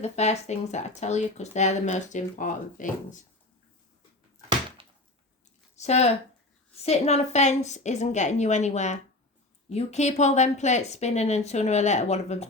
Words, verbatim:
the first things that I tell you, because they're the most important things. So, sitting on a fence isn't getting you anywhere. You keep all them plates spinning and sooner or later one of them's